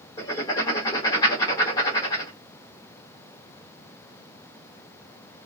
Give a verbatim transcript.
(no speech)